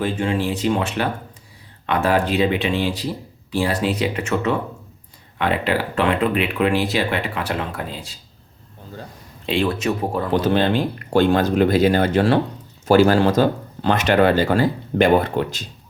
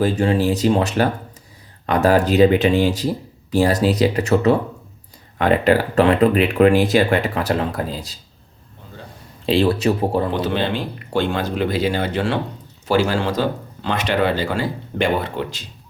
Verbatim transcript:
তো এর জন্য নিয়েছি মশলা, আদা জিরে বেটে নিয়েছি, পেঁয়াজ নিয়েছি একটা ছোট, আর একটা টমেটো গ্রেট করে নিয়েছি, আর কয়েকটা কাঁচা লঙ্কা নিয়েছি। এই হচ্ছে উপকরণ। প্রথমে আমি কই মাছগুলো ভেজে নেওয়ার জন্য পরিমাণ মতো মাস্টার্ড অয়েল এখানে ব্যবহার করছি।